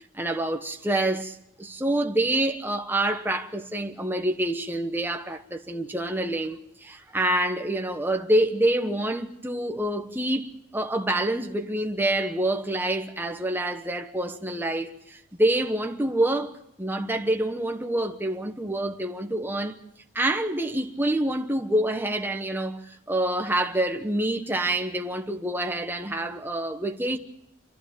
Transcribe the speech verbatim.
and about stress. So they uh, are practicing a meditation, they are practicing journaling, and you know uh, they they want to uh, keep a, a balance between their work life as well as their personal life. They want to work, not that they don't want to work, they want to work, they want to earn, and they equally want to go ahead and you know uh, have their me time, they want to go ahead and have a vacation.